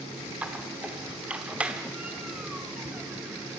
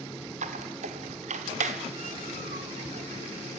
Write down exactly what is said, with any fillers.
(no speech)